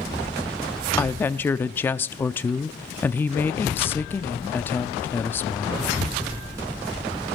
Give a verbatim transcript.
I ventured a jest or two, and he made a sickening attempt at a smile.